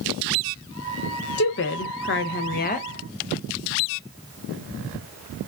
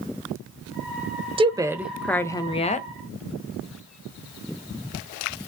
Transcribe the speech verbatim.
"Stupid!" cried Henriette.